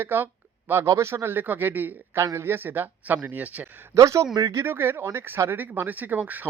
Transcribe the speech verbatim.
লেখক বা গবেষণার লেখক এডি কার্নেলিয়াস এটা সামনে নিয়ে এসছে। দর্শক, মৃগী রোগের অনেক শারীরিক, মানসিক এবং